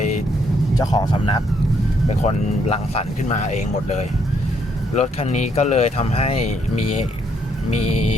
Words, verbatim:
เจ้าของสำนักเป็นคนรังสรรค์ขึ้นมาเองหมดเลยรถคันนี้ก็เลยทำให้มีมี